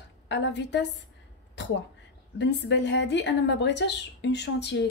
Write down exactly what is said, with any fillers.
على فيتاس ثلاثة. بالنسبه لهذه انا ما بغيتهاش اون شونتيي